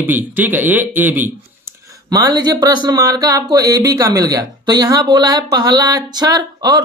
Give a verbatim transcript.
B, ठीक है, ए A B. मान लीजिए प्रश्न मार्का आपको ए बी का मिल गया, तो यहां बोला है पहला अक्षर और